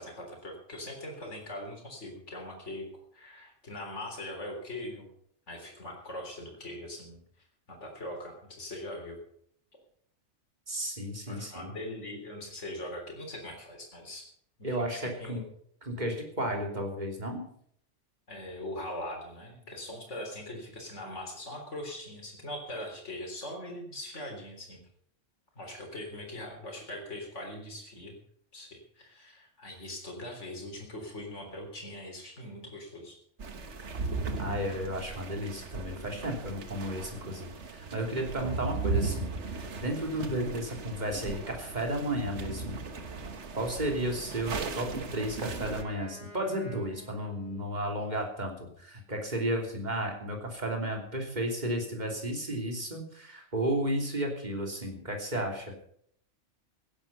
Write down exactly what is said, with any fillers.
batata, que eu sempre tento fazer em casa e não consigo, que é uma que, que na massa já vai o queijo, aí fica uma crosta do queijo assim na tapioca. Não sei se você já viu. Sim, sim, Mas é uma sim. delícia. Eu não sei se você joga aqui, não sei como é que faz, mas Eu enfim, acho que é sempre com, com queijo de coalho, talvez, não? é, o ralado, né? Que é só uns pedacinhos que ele fica assim na massa, só uma crostinha, assim, que não é um pedaço de queijo, é só ele desfiadinho assim. Acho que é o queijo meio que ra- eu acho que pega o queijo coalho e desfia. Não sei. Aí esse toda vez, o último que eu fui no hotel tinha esse, foi muito gostoso. Ah, eu, eu acho uma delícia também. Faz tempo que eu não como esse, inclusive. Mas eu queria te perguntar uma coisa assim. Dentro do- de- dessa conversa aí de café da manhã mesmo, qual seria o seu top três café da manhã? Assim? Pode ser dois, para não, não alongar tanto. O que é que seria assim? Ah, meu café da manhã perfeito seria se tivesse isso e isso, ou isso e aquilo, assim. O que é que você acha?